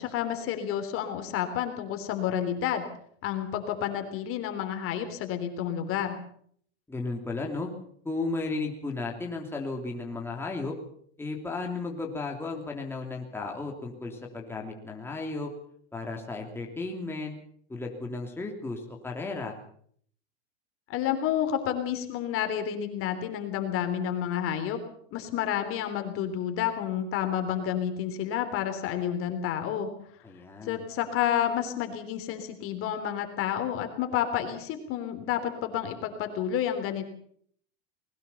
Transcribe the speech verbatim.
Tsaka mas seryoso ang usapan tungkol sa moralidad, ang pagpapanatili ng mga hayop sa ganitong lugar. Ganun pala, no? Kung maririnig po natin ang salubin ng mga hayop, eh paano magbabago ang pananaw ng tao tungkol sa paggamit ng hayop para sa entertainment, tulad po ng circus o karera? Alam mo, kapag mismong naririnig natin ang damdamin ng mga hayop, mas marami ang magdududa kung tama bang gamitin sila para sa aliw ng tao. At Ayan. saka mas magiging sensitibo ang mga tao at mapapaisip kung dapat pa bang ipagpatuloy ang ganito